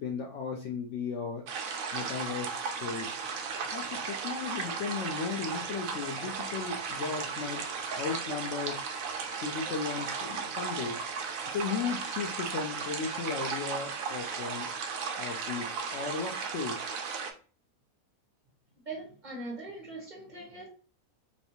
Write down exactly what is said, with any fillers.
when the hours in V R metaverse fade. As the technology becomes more impressive, digital jobs might outnumber physical ones someday. It's a huge shift from traditional idea of an office or workspace. Well, another interesting thing is